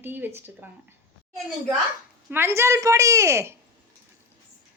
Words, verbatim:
Tea வச்சிட்டு இருக்காங்க. மஞ்சள் பொடி